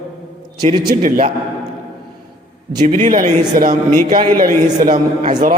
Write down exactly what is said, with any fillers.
ചിരിച്ചിട്ടില്ല. ജിബ്രീൽ അലൈഹിസ്സലാം, മീകായിൽ അലൈഹിസ്സലാം, അസ്റാ